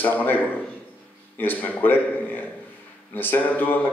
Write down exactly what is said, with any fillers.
Само него. Ние сме коректни, ние не се надуваме